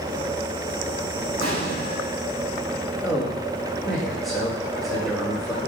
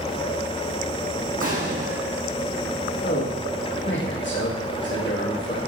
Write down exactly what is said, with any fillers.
Oh, I think so. Is there a reflection?